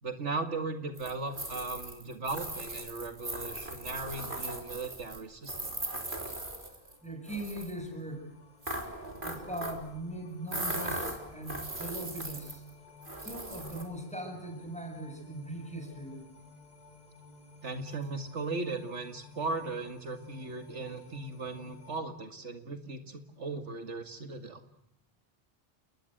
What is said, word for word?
But now they were develop, um, developing a revolutionary new military system. Their key leaders were the Mid-Nondos and Pelopidas, two of the most talented commanders in Greek history. Tension escalated when Sparta interfered in Theban politics and briefly took over their citadel.